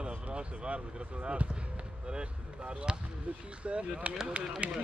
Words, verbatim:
Proszę bardzo, gratulacje. Nareszcie dotarła.